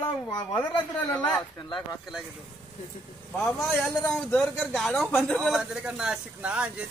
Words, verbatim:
बाबा ಎಲ್ಲ ನಾವು ದರ್ಕರ್ ಗಾಡೋ ಬಂದಿರಲ್ಲ ನಾಸಿಕ್ ನಾ ಅಂಜೆ